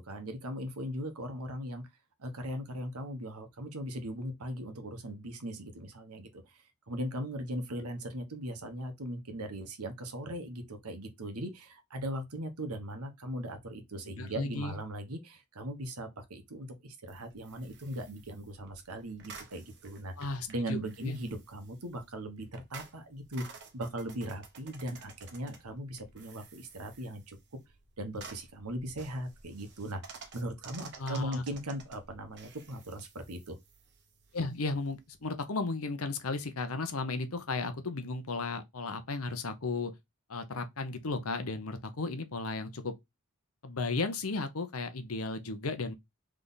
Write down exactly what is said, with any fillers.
kan. Jadi kamu infoin juga ke orang-orang yang, eee, karyawan-karyawan kamu bahwa kamu cuma bisa dihubungi pagi untuk urusan bisnis gitu misalnya gitu. Kemudian kamu ngerjain freelancer-nya tuh biasanya tuh mungkin dari siang ke sore gitu, kayak gitu. Jadi ada waktunya tuh dan mana kamu udah atur itu Benar sehingga di lagi. malam lagi kamu bisa pakai itu untuk istirahat yang mana itu nggak diganggu sama sekali gitu, kayak gitu. Nah, Wah, setuju. dengan begini Iya. hidup kamu tuh bakal lebih tertata gitu, bakal lebih rapi dan akhirnya kamu bisa punya waktu istirahat yang cukup dan buat fisik kamu lebih sehat, kayak gitu. Nah, menurut kamu apakah Wah. memungkinkan, apa namanya tuh, pengaturan seperti itu? Iya iya, memung menurut aku memungkinkan sekali sih, Kak, karena selama ini tuh kayak aku tuh bingung pola pola apa yang harus aku, eee, terapkan gitu loh, Kak, dan menurut aku ini pola yang cukup kebayang sih aku, kayak ideal juga dan